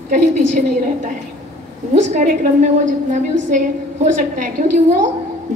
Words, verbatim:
कहीं पीछे नहीं रहता है। उस कार्यक्रम में वो जितना भी उससे हो सकता है, क्योंकि वो